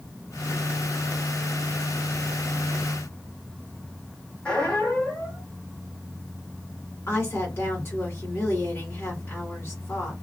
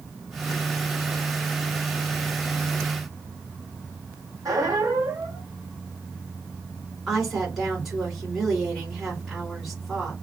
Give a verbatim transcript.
I sat down to a humiliating half hour's thought.